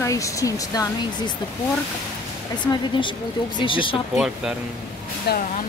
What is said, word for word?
șaizeci și cinci, da, nu există porc. Hai să mai vedem și pe uite, optzeci și șapte. Există porc, dar... Da,